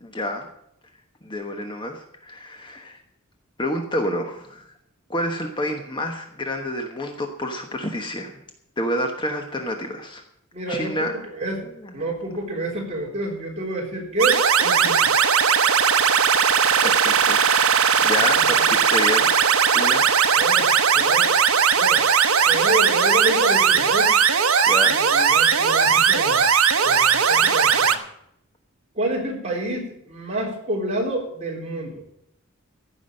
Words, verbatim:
Ya, démosle nomás. Pregunta uno. ¿Cuál es el país más grande del mundo por superficie? Te voy a dar tres alternativas. Mira, China. No, es, no ocupo que me des alternativas, yo te voy a decir que. Ya, partiste bien. China. ¿Cuál es el país más poblado del mundo?